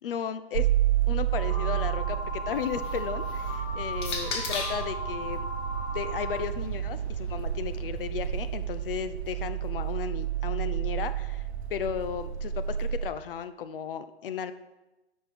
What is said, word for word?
No, es uno parecido a La Roca porque también es pelón eh, y trata de que de, hay varios niños y su mamá tiene que ir de viaje, entonces dejan como a una, ni- a una niñera, pero sus papás creo que trabajaban como en algo